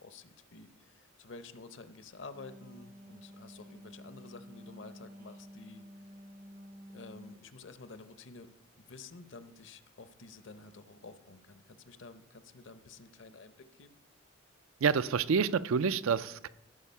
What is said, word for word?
aussieht. Wie zu welchen Uhrzeiten gehst du arbeiten und hast du auch irgendwelche andere Sachen, die du im Alltag machst, die ähm, ich muss erstmal deine Routine wissen, damit ich auf diese dann halt auch aufbauen kann. Kannst du mich da, kannst du mir da ein bisschen einen kleinen Einblick geben? Ja, das verstehe ich natürlich. Das